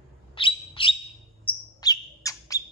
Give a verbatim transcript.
(no speech)